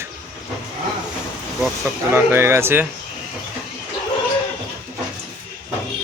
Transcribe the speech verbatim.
Box সব তোলা হয়ে গেছে।